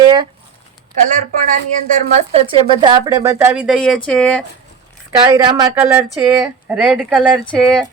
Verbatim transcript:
Colour પણ આની અંદર મસ્ત છે, બધા આપણે બતાવી દઈએ છીએ. સ્કાય રામા કલર છે, રેડ કલર છે,